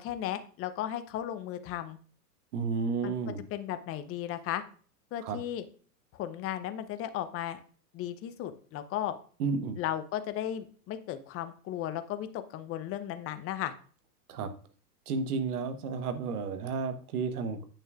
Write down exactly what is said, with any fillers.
แค่แนะ แล้วก็ให้เขาลงมือทอืำ มันควรจะเป็ม นแบบไหนดีล่ะคะ? เพื่อทครับ ี่ผลงานนั้นมันจะได้ออกมาดีที่สุด แล้วก็อืม ๆ เราก็จะได้ไม่เกิดความกลัว แล้วก็วิตกกังวลเรื่องนั้น ๆ น่ะค่ะ ครับ จริง ๆ แล้ว ส นะครับ เอ่อ ถ้าที่ทาง